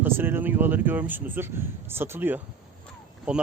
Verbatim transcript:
Pasarela'nın yuvaları görmüşsünüzdür. Satılıyor.